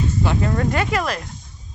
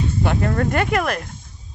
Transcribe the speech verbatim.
fucking ridiculous.